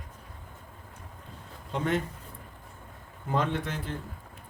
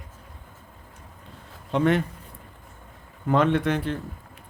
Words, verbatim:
हमें मान लेते हैं कि